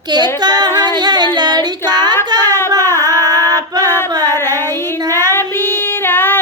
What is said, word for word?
के कहे लड़का का बाप बरई न बीरा